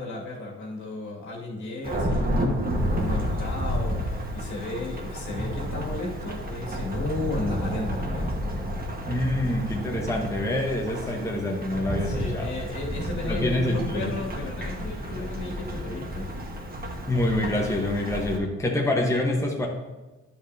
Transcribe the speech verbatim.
La perra, cuando alguien llega así enojado y se ve, se ve que está molesto, y dice, no, anda pateando. Mmm, qué interesante, ¿ves? Eso está interesante, no lo había escuchado. Sí, eh, ese tenía que ser un perro, muy, muy gracioso, muy gracioso. ¿Qué te parecieron estas partes?